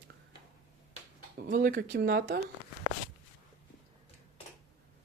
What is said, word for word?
Велика кімната.